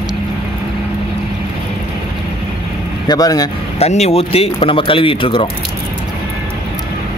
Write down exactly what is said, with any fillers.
இங்கே பாருங்கள், தண்ணி ஊற்றி இப்போ நம்ம கழுவிட்டு இருக்கிறோம்.